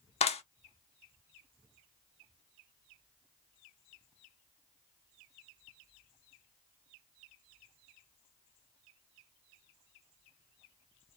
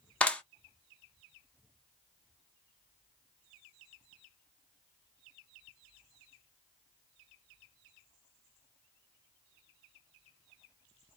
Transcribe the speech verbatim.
(no speech)